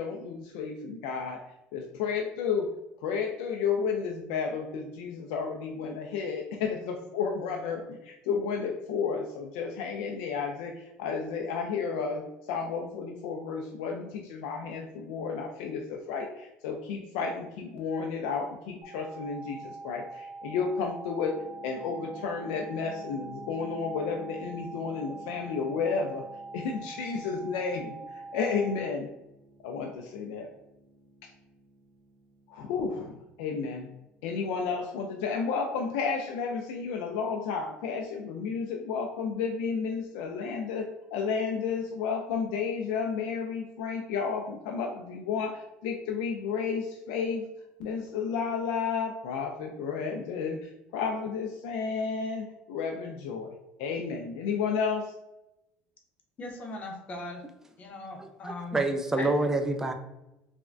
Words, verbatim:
Don't lose faith in God. Just pray it through. Pray it through. You'll win this battle because Jesus already went ahead as the forerunner to win it for us. So just hang in there. Isaiah, Isaiah, I hear uh, Psalm one forty-four verse one. He teaches our hands to war and our fingers to fight. So keep fighting, keep warring it out, and keep trusting in Jesus Christ. And you'll come through it and overturn that mess and that's going on, whatever the enemy's doing in the family or wherever. In Jesus' name, amen. I want to say that. Whew. Amen. Anyone else want to? And welcome, Passion. I haven't seen you in a long time. Passion for music. Welcome, Vivian, Minister Alanda, Alandis. Welcome, Deja, Mary, Frank. Y'all can come up if you want. Victory, Grace, Faith, Mister Lala, Prophet Brandon, Prophetess San, Reverend Joy. Amen. Anyone else? Yes, woman of God. You know, um, praise the Lord, everybody.